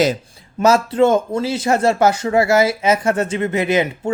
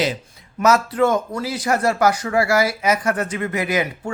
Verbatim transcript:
মাত্র উনিশ হাজার পাঁচশো টাকায় এক হাজার জিবি ভেরিয়েন্ট।